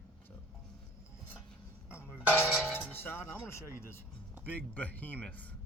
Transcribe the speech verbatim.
So I'll move that to the side, and I'm going to show you this big behemoth